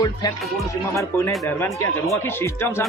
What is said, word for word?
Fact બોલું છું, મારે કોઈને ડરવાનું ક્યાં છે? હું આખી સિસ્ટમ